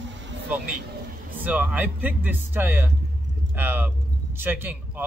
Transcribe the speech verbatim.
for me. So I picked this tire uh, checking all